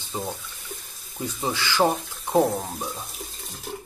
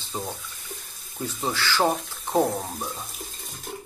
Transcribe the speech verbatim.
questo, questo short comb.